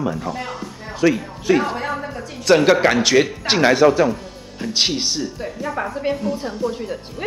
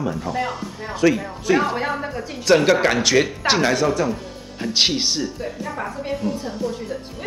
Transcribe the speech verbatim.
门哈，没有没有，所以所以我要那个进去，整个感觉进来之后这种很气势，对，你要把这边铺成过去的景。